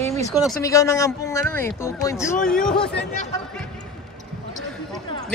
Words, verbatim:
Miss ko lang sumigaw ng ampung ano eh, two points. Julius!